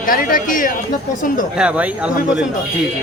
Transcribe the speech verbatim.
গাড়িটা কি আপনার পছন্দ? হ্যাঁ ভাই, আলহামদুলিল্লাহ। জি জি।